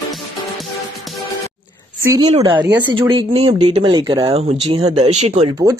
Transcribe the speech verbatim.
Serial Udaariyaan से जुड़ी एक नई अपडेट में लेकर आया हूं। जी हां दर्शकों, रिपोर्ट